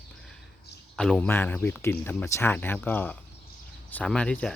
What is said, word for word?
อโรมานะครับกลิ่นธรรมชาตินะครับก็สามารถที่จะ